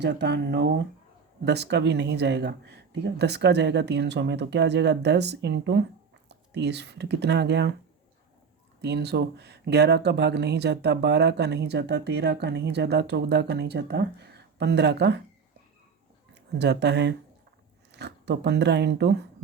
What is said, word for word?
जाता नौ, दस का भी नहीं जाएगा, ठीक है। दस का जाएगा तीन सौ में, तो क्या आ जाएगा दस इंटू तीस, फिर कितना आ गया तीन सौ। ग्यारह का भाग नहीं जाता, बारह का नहीं जाता, तेरह का नहीं जाता, चौदह का नहीं जाता, पंद्रह का जाता है। तो पंद्रह इंटू